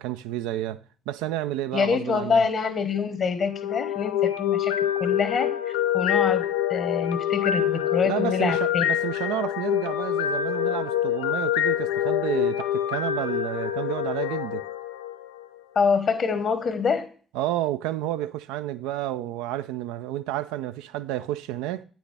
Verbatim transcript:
كانش في زيها، بس هنعمل إيه بقى يا ريت غصبٍ والله عننا. نعمل يوم زي ده كده ننسى فيه المشاكل كلها ونقعد آه، نفتكر الذكريات لأ بس ونلعب مش ه تاني. بس مش هنعرف نرجع بقى زي زمان ونلعب استغماية وتجري تستخبي تحت الكنبة اللي كان بيقعد عليها جدِّك. اه فاكر الموقف ده؟ آه، وكان هو بيحوش عنِّك بقى وعارف إن ما وأنتِ عارفة إن ما فيش حد هيخش هناك